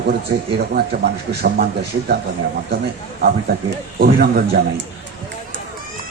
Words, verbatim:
করেছে, এরকম একটা মানুষকে সম্মান দেওয়ার সিদ্ধান্ত নেওয়ার মাধ্যমে আমি তাকে অভিনন্দন জানাই।